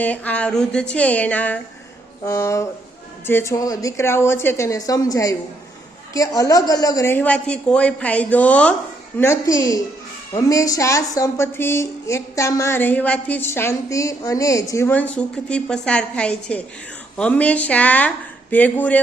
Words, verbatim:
આ વૃદ્ધ છે એના જે દીકરાઓ છે તેને સમજાવ્યું કે અલગ અલગ રહેવાથી કોઈ ફાયદો નથી. હંમેશા સંપથી એકતામાં રહેવાથી જ શાંતિ અને જીવન સુખથી પસાર થાય છે. હંમેશા ભેગું